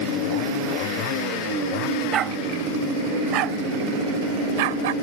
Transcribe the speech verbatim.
(no speech)